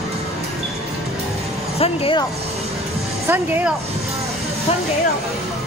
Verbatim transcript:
分幾六，分幾六，分幾六。